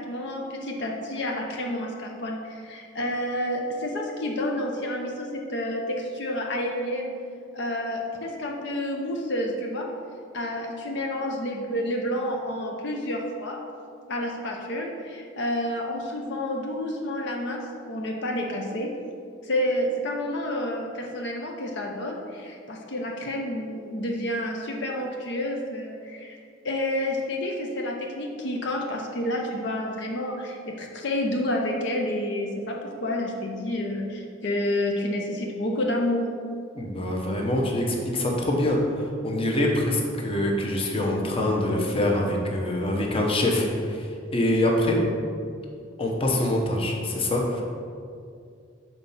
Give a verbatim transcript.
Exactement, petit à petit à la crème au mascarpone. Heu, c'est ça ce qui donne au tiramisu cette, heu, texture aérienne, heu, presque un peu mousseuse, tu vois? Heu, tu mélanges les b les blancs en plusieurs fois à la spatule, heu, en soulevant doucement la masse pour ne pas les casser. C'est c'est un moment, heu, personnellement que j'adore parce que la crème devient super onctueuse, heu et je t'ai dit que c'est la technique qui compte parce que là, tu dois vraiment être très doux avec elle et c'est ça pourquoi je t'ai dit, heu, que tu nécessites beaucoup d'amour. Bah, vraiment, tu expliques ça trop bien. On dirait presque que que je suis en train de le faire avec, heu, avec un chef et après, on passe au montage, c'est ça?